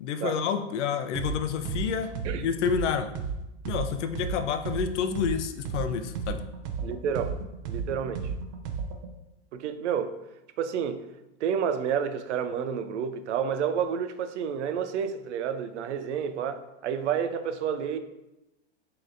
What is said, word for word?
Daí foi lá, ele contou pra Sofia e eles terminaram. Meu, a Sofia podia acabar com a vida de todos os guris falando isso, sabe? Literal, literalmente. Porque, meu, tipo assim, tem umas merda que os caras mandam no grupo e tal, mas é um bagulho, tipo assim, na inocência, tá ligado? Na resenha, pá. Aí vai que a pessoa lê